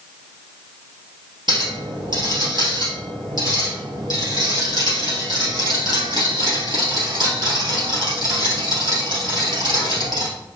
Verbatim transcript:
(no speech)